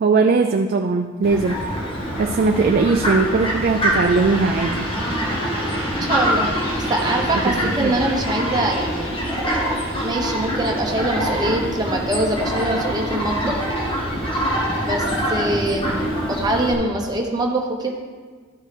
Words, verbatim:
هو لازم طبعا لازم. بس ما تقلقيش يعني كل حاجة هتتعلميها عادي. ان شاء الله. بس عارفه حسيت ان انا مش عايزه يعني. ماشي، ممكن ابقى شايله مسؤوليه لما اتجوز، ابقى شايله مسؤوليه المطبخ. بس آه، بتعلم مسؤوليه المطبخ وكده.